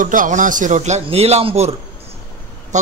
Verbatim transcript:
அவனாசி ரோட்டில் நீலாம்பூர்